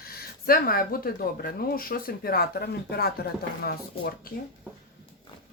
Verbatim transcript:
Це має бути добре. Ну, що з імператором? Імператор – це у нас орки.